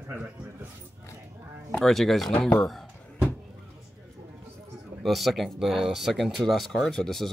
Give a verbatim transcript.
I recommend this one. All right, you guys. Number the second, the second to last card. So this is